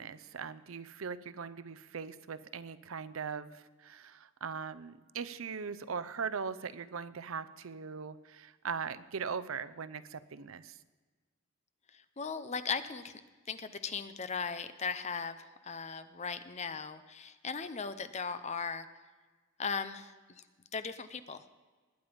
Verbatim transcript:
this? Um, do you feel like you're going to be faced with any kind of um, issues or hurdles that you're going to have to uh, get over when accepting this? Well, like I can c- think of the team that I that I have uh, right now, and I know that there are um, they're different people.